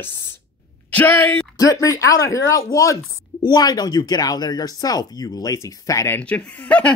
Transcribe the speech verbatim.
James! Get me out of here at once! Why don't you get out of there yourself, you lazy fat engine?